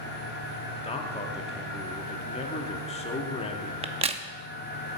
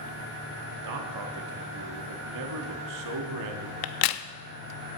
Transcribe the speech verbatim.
Doc caught the temper with it. Never looked so grabby.